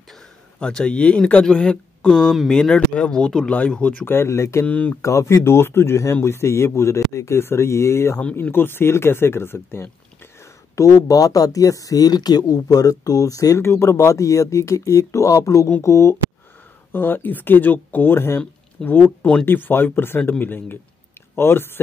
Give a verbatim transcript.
अच्छा, ये इनका जो है मेनट जो है वो तो लाइव हो चुका है, लेकिन काफ़ी दोस्त जो हैं मुझसे ये पूछ रहे थे कि सर ये हम इनको सेल कैसे कर सकते हैं। तो बात आती है सेल के ऊपर। तो सेल के ऊपर बात ये आती है कि एक तो आप लोगों को इसके जो कोर हैं वो पच्चीस परसेंट मिलेंगे, और